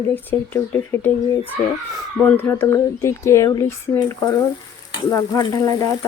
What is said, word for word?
দেখছি একটু একটু ফেটে গিয়েছে। বন্ধুরা তোমরা যদি কেউ লিক সিমেন্ট করো বা ঘর ঢালাই দাও